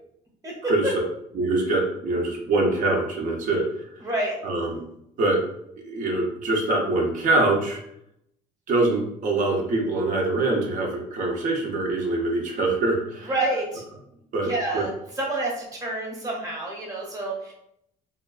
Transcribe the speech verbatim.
criticize me who's got, you know, just one couch and that's it. Right. Um, but, you know, just that one couch doesn't allow the people on either end to have a conversation very easily with each other. Right. But but Yeah, someone has to turn somehow, you know, so